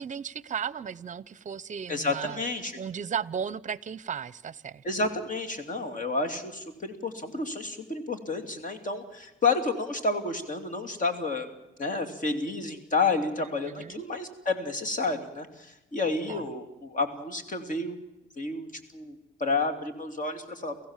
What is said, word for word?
Identificava, mas não que fosse uma Exatamente. um desabono para quem faz, tá certo. Exatamente, não, eu acho super impor são profissões super importantes, né, então, claro que eu não estava gostando, não estava, né, feliz em estar ali trabalhando Uhum. naquilo, mas era necessário, né. E aí Tá. o o a música veio veio, tipo, pra abrir meus olhos pra falar